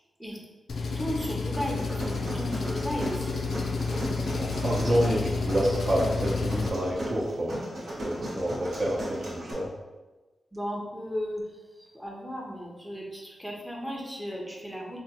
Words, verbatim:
也通水不盖子，不盖子。Enfin, janvier, du coup, là, ça sera peut-être fini pendant les cours, quoi. Sinon, on va faire un peu de solution. Bon, on peut avoir, mais sur les petits trucs à faire. Moi, je dis, tu fais la route.